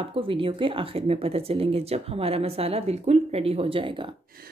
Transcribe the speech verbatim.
आपको वीडियो के आखिर में पता चलेंगे जब हमारा मसाला बिल्कुल रेडी हो जाएगा।